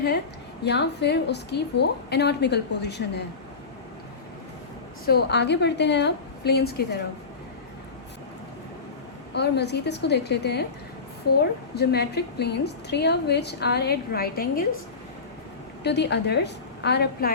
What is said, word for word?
है या फिर उसकी वो एनाटॉमिकल पोजीशन है। सो so, आगे बढ़ते हैं अब प्लेन्स की तरफ और मज़ीद इसको देख लेते हैं। Four geometric planes, three of which are eight right angles to the others are applied